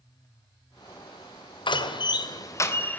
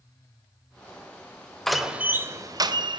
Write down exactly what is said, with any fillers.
(no speech)